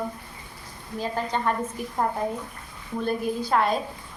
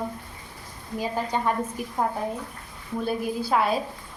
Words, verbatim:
मी आता चहा बिस्किट खात आहे. मुलं गेली शाळेत.